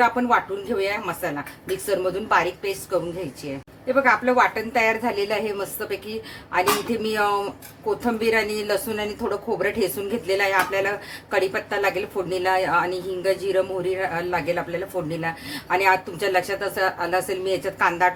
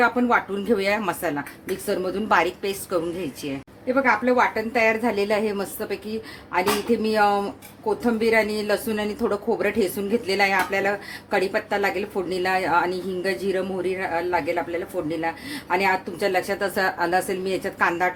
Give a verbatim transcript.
आपण वाटून घेऊया मसाला, मिक्सर मधून बारीक पेस्ट करून घ्यायची आहे. हे बघा आपलं वाटण तयार झालेलं आहे मस्तपैकी. आणि इथे मी कोथिंबीर आणि लसूण आणि थोडं खोबरं ठेसून घेतलेलं आहे. आपल्याला कढीपत्ता लागेल फोडणीला आणि हिंग जिरं मोहरी लागेल आपल्याला फोडणीला. आणि आज तुमच्या लक्षात असं आलं असेल मी याच्यात कांदा